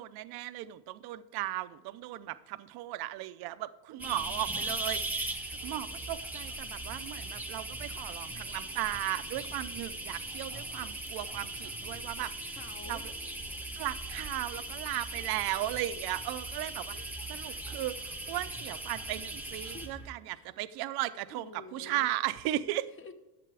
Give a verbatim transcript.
นแน่ๆเลยหนูต้องโดนกาวหนูต้องโดนแบบทำโทษอะอะไรอย่างเงี้ยแบบคุณหมอออกไปเลยหมอก็ตกใจแต่แบบว่าเหมือนแบบเราก็ไปขอร้องทางน้ำตาด้วยความหนึ่งอยากเที่ยวด้วยความกลัวความผิดด้วยว่าแบบเรารักข่าวแล้วก็ลาไปแล้วอะไรอย่างเงี้ยเออก็เลยแบบว่าสรุปคืออ้วนเสียวฟันไปหนึ่งซี่เพื่อการอยากจะไปเที่ยวลอยกระทงกับผู้ชาย